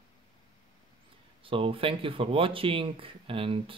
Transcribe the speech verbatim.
So thank you for watching, and